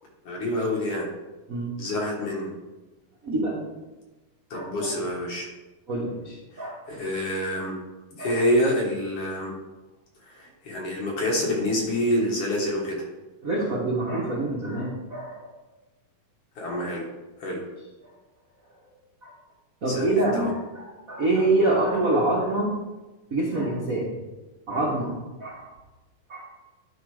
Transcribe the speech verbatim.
غريبة أوي دي يعني. إمم. اتزرعت مني. عادي بقى. طب بُص بقى يا باشا. قُل لي يا باشا. آمم، إيه هي ال يعني المقياس اللي بنقيس بيه الزلازل وكده؟ ريختر دي معروفة دي من زمان. يا عم حلو، حلو. طب إيه اسألني أنت بقى، بقى. إيه هي أطول عظمة في جسم الإنسان؟ عظمة.